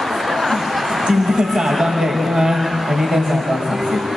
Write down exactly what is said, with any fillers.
จินตนาการตอนเด็กใช่ไหมอันนี้เรื่องสารตอนสามสิบ